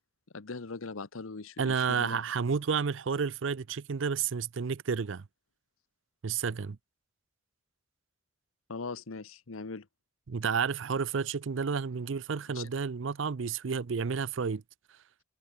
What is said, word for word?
اديها للراجل ابعتها له ويش- انا يشويها ه- لنا. هموت واعمل حوار الفرايد تشيكن ده، بس مستنيك ترجع من السكن. خلاص ماشي نعمله. انت عارف حوار الفرايد تشيكن ده، اللي هو احنا بنجيب الفرخه مش نوديها المطعم بيسويها، بيعملها فرايد.